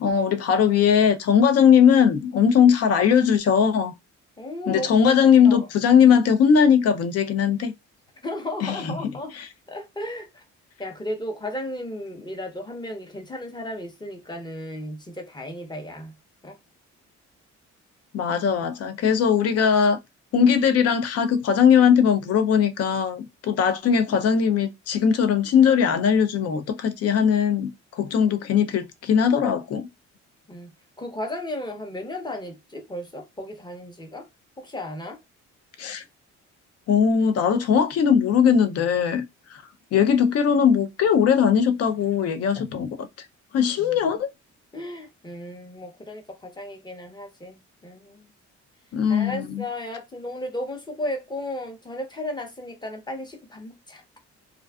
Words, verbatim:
어, 우리 바로 위에 정 과장님은 엄청 잘 알려주셔. 근데 오, 정 과장님도 좋다. 부장님한테 혼나니까 문제긴 한데. 야, 그래도 과장님이라도 한 명이 괜찮은 사람이 있으니까는 진짜 다행이다, 야. 어? 맞아, 맞아. 그래서 우리가 동기들이랑 다 그 과장님한테만 물어보니까 또 나중에 과장님이 지금처럼 친절히 안 알려주면 어떡하지 하는 걱정도 괜히 들긴 하더라고. 음. 그 과장님은 한 몇 년 다녔지, 벌써? 거기 다닌 지가? 혹시 아나? 어, 나도 정확히는 모르겠는데, 얘기 듣기로는 뭐 꽤 오래 다니셨다고 얘기하셨던 것 같아. 한 십 년? 음, 음, 뭐, 그러니까 과장이기는 하지. 음. 음, 알았어. 여하튼 오늘 너무 수고했고, 저녁 차려놨으니까는 빨리 씻고 밥 먹자.